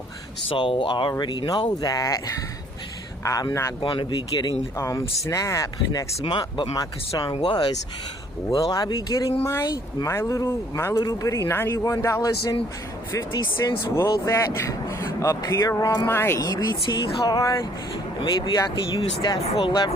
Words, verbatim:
So I already know that I'm not going to be getting um, SNAP next month, but my concern was, will I be getting my my little my little bitty ninety-one dollars and fifty cents? Will that appear on my E B T card? Maybe I could use that for leverage.